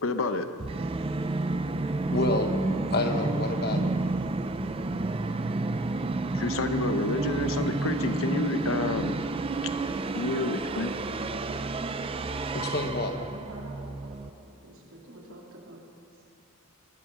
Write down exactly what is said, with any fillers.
What about it? Well, I don't know. What about it? She was talking about religion or something. Pretty. Can you, um, can you explain? Explain what?